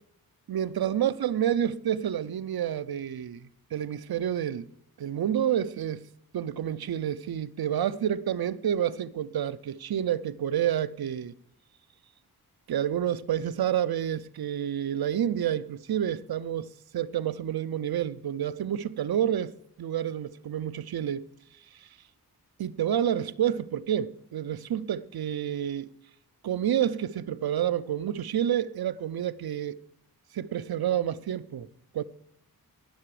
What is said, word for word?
Mientras más al medio estés en la línea de, del hemisferio del, del mundo, es, es donde comen chile. Si te vas directamente, vas a encontrar que China, que Corea, que, que algunos países árabes, que la India, inclusive, estamos cerca más o menos del mismo nivel. Donde hace mucho calor es lugares donde se come mucho chile. Y te voy a dar la respuesta, ¿por qué? Resulta que comidas que se preparaban con mucho chile era comida que se preservaba más tiempo. Cua-